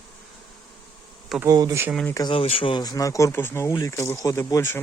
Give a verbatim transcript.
По поводу, ще мені казали, що на корпусного уліка виходить більше